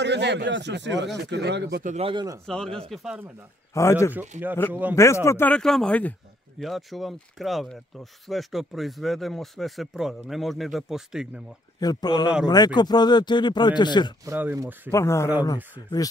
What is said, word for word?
Kod Dragana. Sa organske farme, da. Hajde, besplatna reklama, hajde. Ja čuvam krave, to sve što proizvedemo, sve se proda, ne može ni da postignemo. Jel mleko prodajete ili pravite sir? Ne, ne, pravimo sir. Pa naravno.